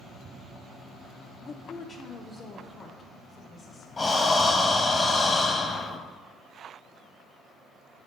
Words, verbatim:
The poor child is all heart, said Missus Smith.